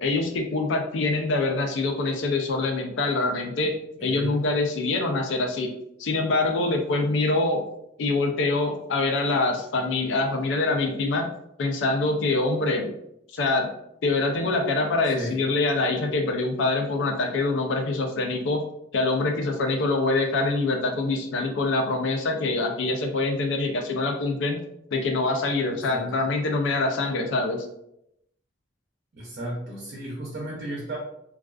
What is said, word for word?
ellos qué culpa tienen de haber nacido con ese desorden mental. Realmente ellos nunca decidieron nacer así. Sin embargo, después miro y volteo a ver a las familias, a la familia de la víctima, pensando que, hombre, o sea, de verdad tengo la cara para Sí, decirle a la hija que perdió un padre por un ataque de un hombre esquizofrénico, que al hombre esquizofrénico lo voy a dejar en libertad condicional y con la promesa que aquí ya se puede entender y que casi no la cumplen, de que no va a salir. O sea, sí, realmente no me da la sangre, ¿sabes? exacto. Sí, justamente yo estaba